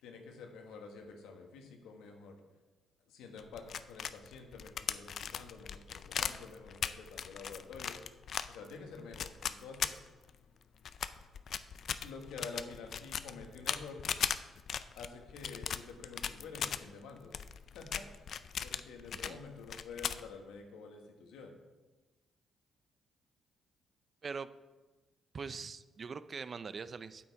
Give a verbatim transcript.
tiene que ser mejor haciendo examen físico, mejor siendo empático con el paciente, mejor verificando, mejor preocupando, mejor respetando el laboratorio. O sea, tiene que ser mejor. Entonces, lo que a la final sí comete un error hace que tú te preguntes, bueno, ¿y quién me mando? Porque en ese momento uno puede estar al médico o a la institución. Pero, pues, yo creo que demandarías a la institución.